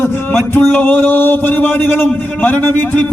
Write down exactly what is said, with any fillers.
മറ്റുള്ള ഓരോ പരിപാടികളും മരണ വീട്ടിൽ